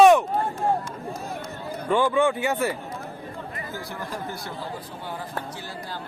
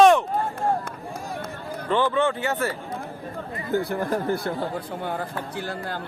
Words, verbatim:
Bro bro ঠিক আছে।